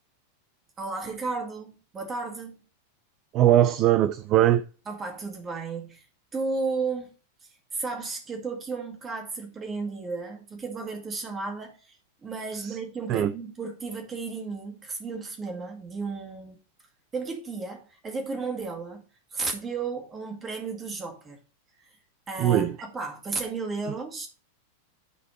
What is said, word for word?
Olá, Ricardo. Boa tarde. Olá, Susana, tudo bem? Opá, tudo bem? Tu sabes que eu estou aqui um bocado surpreendida. Estou aqui a devolver a tua chamada, mas demorei aqui um Sim. bocadinho porque estive a cair em mim, que recebi um telefonema de um... da minha tia, a dizer que o irmão dela recebeu um prémio do Joker. Ui, Ah, opá, foi cem mil euros.